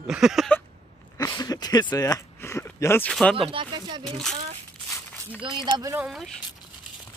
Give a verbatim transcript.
Neyse ya. Yalnız şu anda... Bu arada arkadaşlar benim kanal yüz on yedi abone olmuş.